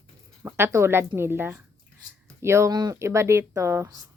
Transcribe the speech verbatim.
makatulad nila. Yung iba dito,